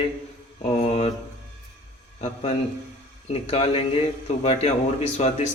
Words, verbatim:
और अपन निकाल लेंगे तो बाटियाँ और भी स्वादिष्ट